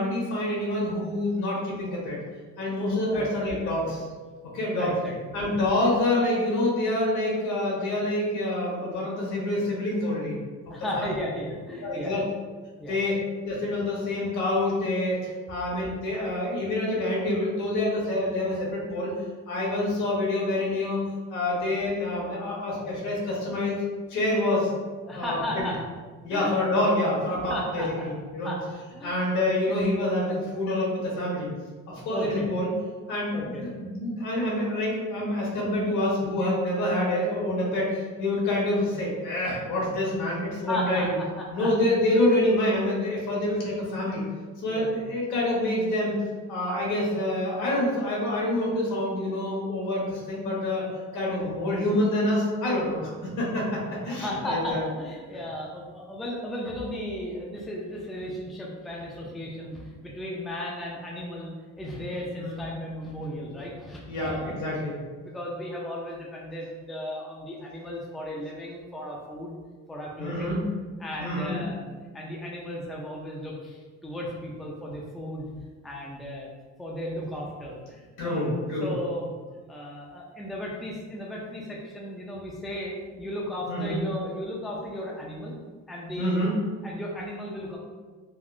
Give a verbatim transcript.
hardly find anyone who's not keeping a pet, and most of the pets are like dogs. Okay, dogs, Exactly. and dogs are like, you know, they are like uh, they are like uh, one of the siblings siblings only of the family. Yeah, yeah, yeah, Exactly. yeah. They they sit on the same couch. They, I mean, they uh, even at the dining table, though they have a se- they have a separate bowl. I once saw a video wherein, you know, uh, they uh, a, a specialized customized chair was uh, built. Yeah, for a dog. Yeah, for a pup basically. You know, and uh, you know, he was having food along with the family, of course, in his Okay, bowl. And okay. and, and like, um, as compared to us who have never had a, owned a pet, we would kind of say, eh, "What's this, man? It's one guy." No, they they don't really mind. I mean, they, for them it's like a family. So it, Yeah. it kind of makes them. Uh, I guess uh, I don't. I, I don't want to sound, you know, over this thing, but uh, kind of more human than us. I don't know. Exactly. Yeah, uh, uh, well, uh, well, you know, the this is this relationship and association between man and animal is there since time immemorial, right? Yeah, Uh, exactly. because we have always depended uh, on the animals for a living, for our food, for our clothing, Mm-hmm. and Mm-hmm. uh, and the animals have always looked towards people for their food and uh, for their look after. Uh, True. True. so uh, uh, in the veterinary in the veterinary section, you know, we say you look after Mm-hmm. your you look after your animal, and the Mm-hmm. and your animal will look